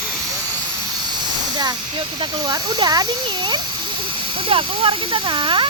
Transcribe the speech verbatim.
Udah, yuk kita keluar. Udah dingin. Udah keluar kita, nak.